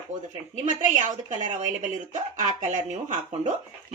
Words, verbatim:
ಹಾಕೋದು ಫ್ರೆಂಡ್ಸ್. ನಿಮ್ಮ ಹತ್ರ ಯಾವ್ದು ಕಲರ್ ಅವೈಲೇಬಲ್ ಇರುತ್ತೋ ಆ ಕಲರ್ ನೀವು ಹಾಕೊಂಡು